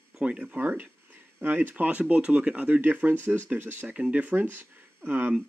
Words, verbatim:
point apart. Uh, it's possible to look at other differences. There's a second difference. Um,